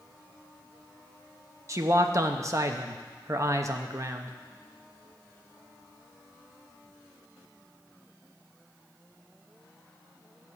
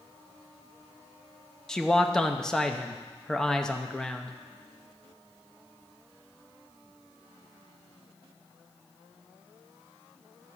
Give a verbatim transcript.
She walked on beside him, her eyes on the ground.